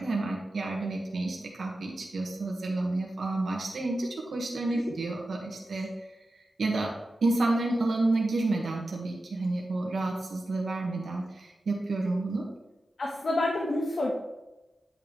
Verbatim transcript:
Hemen yardım etmeye, işte, kahve içiliyorsa hazırlamaya falan başlayınca çok hoşlarına gidiyor. Aaa, işte, ya da insanların alanına girmeden tabii ki, hani, o rahatsızlığı vermeden yapıyorum bunu. Aslında ben de bunu sor